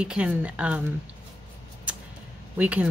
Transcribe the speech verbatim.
we can um, we can